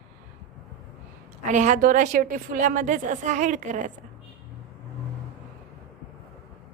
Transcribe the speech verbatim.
आणि हा दोरा शेवटी फुलामध्येच असा हाईड करायचा.